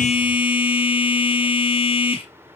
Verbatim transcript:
(no speech)